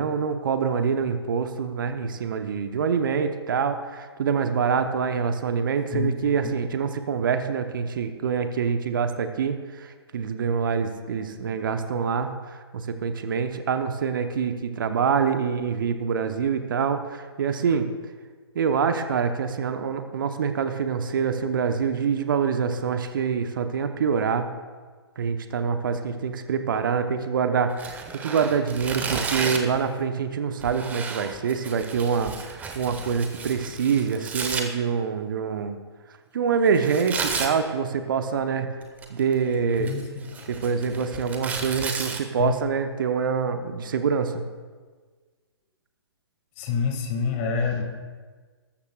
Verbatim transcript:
não, não cobram ali no imposto, né, em cima de, de um alimento e tal, tudo é mais barato lá em relação ao alimento, sendo que assim, a gente não se converte, né, o que a gente ganha aqui, a gente gasta aqui, que eles ganham lá, eles, eles né, gastam lá, consequentemente, a não ser, né, que, que trabalhe e envie para o Brasil e tal, e assim, eu acho, cara, que assim, o nosso mercado financeiro, assim, o Brasil, de, de valorização, acho que só tem a piorar. A gente está numa fase que a gente tem que se preparar, tem que guardar, tem que guardar dinheiro, porque lá na frente a gente não sabe como é que vai ser, se vai ter uma, uma coisa que precise, assim, né, de um, de um, de um emergente e tal, que você possa, né, ter, ter, por exemplo, assim, algumas coisas, né, que você possa, né, ter uma de segurança. Sim, sim, é.